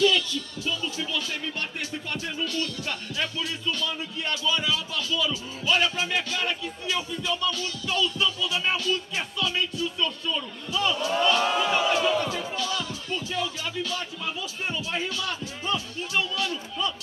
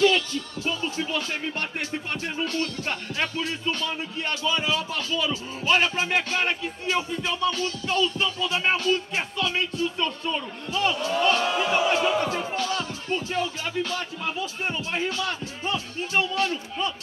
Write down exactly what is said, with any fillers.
Fonte, como se você me batesse fazendo música. É por isso, mano, que agora eu apavoro. Olha pra minha cara que se eu fizer uma música, o sample da minha música é somente o seu choro. Oh, oh, então não adianta você falar, porque eu gravo e bate, mas você não vai rimar. Oh, então, mano, oh,